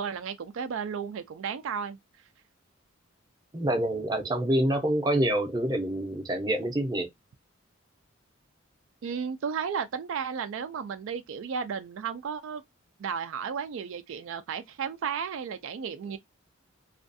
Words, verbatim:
là ngay cũng kế bên luôn thì cũng đáng coi. Này này, ở trong Vin nó cũng có nhiều thứ để mình trải nghiệm đấy chứ nhỉ? Ừ, tôi thấy là tính ra là nếu mà mình đi kiểu gia đình không có đòi hỏi quá nhiều về chuyện ờ, phải khám phá hay là trải nghiệm nhiều